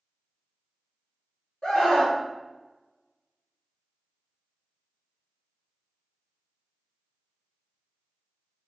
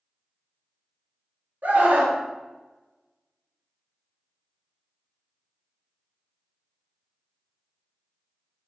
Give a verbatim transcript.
(no speech)